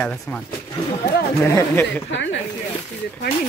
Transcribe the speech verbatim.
आसमान